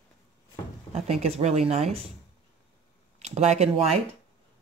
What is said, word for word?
I think is really nice. Black and white.